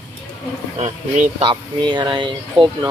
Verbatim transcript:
มีตับมีอะไรครบเนาะ